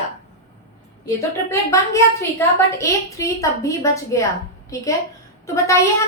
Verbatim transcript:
ये तो ट्रिपलेट बन गया थ्री का, बट एक थ्री तब भी बच गया, ठीक है। तो बताइए हम